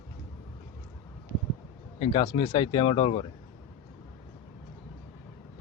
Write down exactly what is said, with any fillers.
গাছ মিস চাইতে আমার ডর করে।